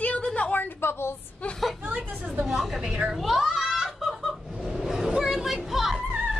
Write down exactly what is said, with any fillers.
sealed in the orange bubbles. I feel like this is the Wonka Vader. Whoa! We're in like pots.